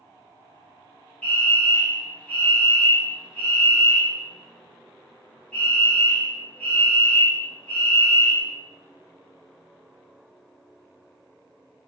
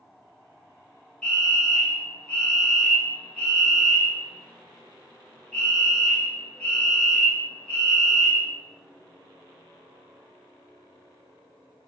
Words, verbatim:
(no speech)